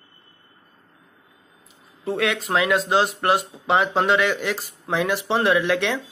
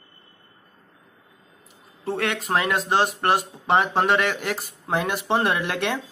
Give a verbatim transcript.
to x minus दस plus पांच पंदर x minus पंदर एटले के